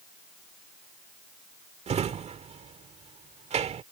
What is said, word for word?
(no speech)